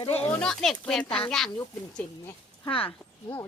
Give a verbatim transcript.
โตเนาะเด็กเป็นต่างย่างยุบเป็นสินไงค่ะ